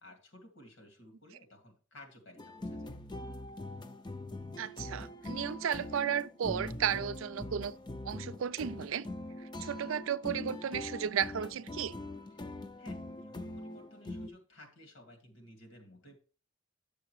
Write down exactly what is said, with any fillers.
আর ছোট পরিসরে শুরু করলে তখন কার্যকারিতা বোঝা যায়। আচ্ছা, নিয়ম চালু করার পর কারো জন্য কোনো অংশ কঠিন হলে ছোটখাটো পরিবর্তনের সুযোগ রাখা উচিত কি? হ্যাঁ, এরকম পরিবর্তনের সুযোগ থাকলে সবাই কিন্তু নিজেদের মতোই